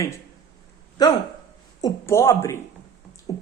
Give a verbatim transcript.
Então, o pobre